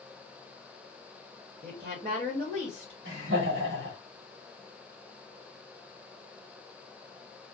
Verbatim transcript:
It can't matter in the least.